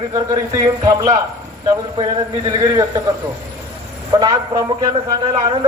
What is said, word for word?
विकरकर इथे येऊन थांबला त्याबद्दल पहिल्यांदा मी दिलगिरी व्यक्त करतो. पण आज प्रामुख्याने सांगायला आनंद